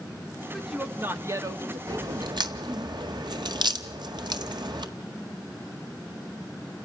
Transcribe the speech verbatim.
But you have not yet opened the door.